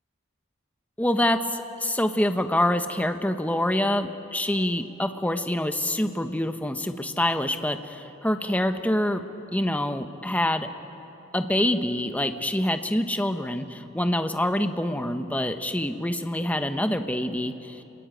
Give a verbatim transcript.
Well, that's Sofia Vergara's character, Gloria. She, of course, you know, is super beautiful and super stylish, but her character, you know, had a baby. Like, she had two children, one that was already born, but she recently had another baby.